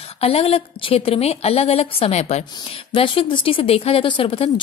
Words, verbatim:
अलग अलग क्षेत्र में अलग अलग समय पर। वैश्विक दृष्टि से देखा जाए तो सर्वप्रथम